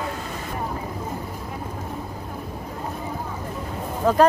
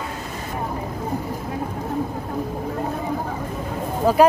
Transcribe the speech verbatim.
Rồi